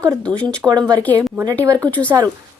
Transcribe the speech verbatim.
ఒకరు దూషించుకోవడం వరకే మొన్నటి వరకు చూశారు.